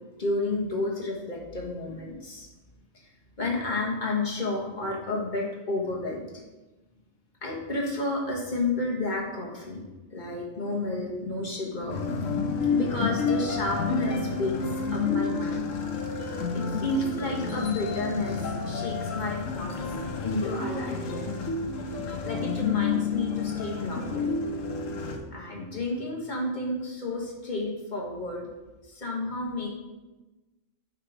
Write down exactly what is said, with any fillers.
during those reflective moments. When I'm unsure or a bit overwhelmed, I prefer a simple black coffee, like no milk, no sugar, because the sharpness wakes up my mind. It feels like a bitterness shakes my thoughts into alignment, like it reminds me to stay grounded. And drinking something so straightforward somehow makes